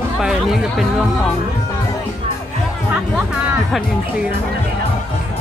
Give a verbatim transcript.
ไปอันนี้จะเป็นเรื่องของพันธุ์อินทรีย์นะคะ